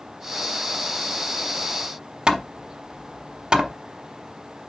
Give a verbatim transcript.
(no speech)